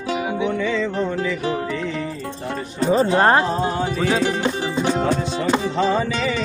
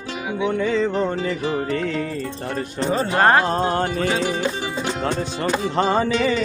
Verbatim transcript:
বনে বনে ঘুরি তার সন্ধানে তার সন্ধানে